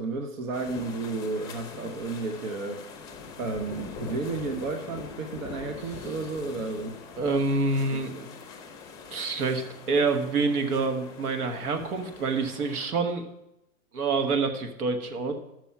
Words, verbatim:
Würdest du sagen, du hast auch irgendwelche ähm, Probleme hier in Deutschland, sprich mit deiner Herkunft oder so? Oder? Ähm, vielleicht eher weniger meiner Herkunft, weil ich sehe schon äh, relativ deutsch aus.